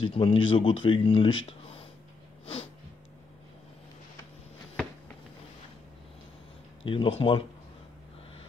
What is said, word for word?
Sieht man nicht so gut wegen Licht. Hier nochmal.